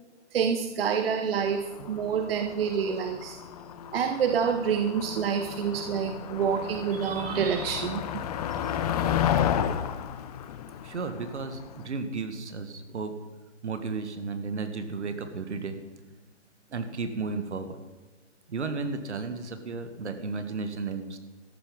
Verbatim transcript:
things guide our life more than we realize. And without dreams, life feels like walking without direction. Sure, because dream gives us hope, motivation, and energy to wake up every day and keep moving forward. Even when the challenges appear, the imagination helps.